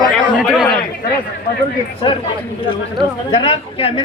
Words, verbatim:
जरा